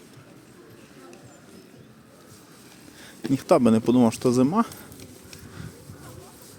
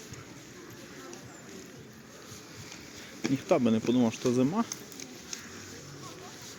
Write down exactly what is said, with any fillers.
Ніхто би не подумав, що зима.